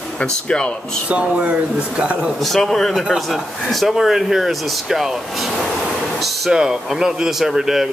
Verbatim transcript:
And scallops. Somewhere in the scallops. Somewhere in there's a, somewhere in here is a scallops. So I'm not doing this every day.